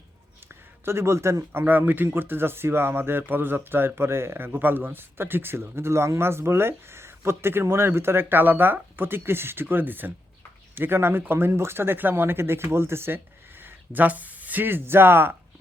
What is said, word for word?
যদি বলতেন আমরা মিটিং করতে যাচ্ছি বা আমাদের পদযাত্রা এরপরে গোপালগঞ্জ, তা ঠিক ছিল, কিন্তু লং মার্চ বলে প্রত্যেকের মনের ভিতরে একটা আলাদা প্রতিক্রিয়া সৃষ্টি করে দিচ্ছেন। যে কারণে আমি কমেন্ট বক্সটা দেখলাম, অনেকে দেখি বলতেছে যাচ্ছিস যা